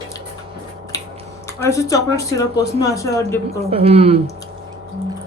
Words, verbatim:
ऐसे chocolate syrup उसमें ऐसे डिप करो। हम्म